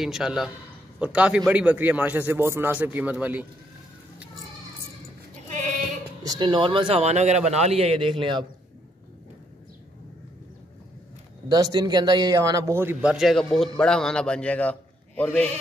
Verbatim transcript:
इंशाल्लाह। और काफ़ी बड़ी बकरी है माशा से, बहुत मुनासिब कीमत वाली। इसने नॉर्मल सा हवाना वगैरह बना लिया, ये देख लें आप। दस दिन के अंदर ये हवाना बहुत ही भर जाएगा, बहुत बड़ा हवाना बन जाएगा। और वे